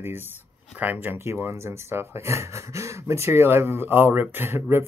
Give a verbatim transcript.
these crime junkie ones and stuff, like material I've all ripped ripped